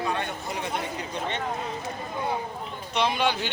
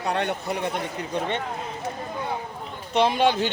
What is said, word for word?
আড়াই লক্ষ হলে বেচা বিক্রি করবে। তো আমরা